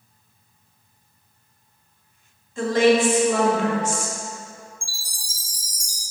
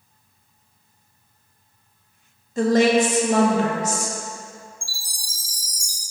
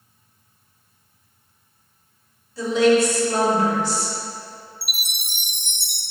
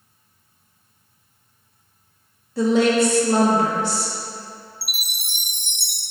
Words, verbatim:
The lake slumbers.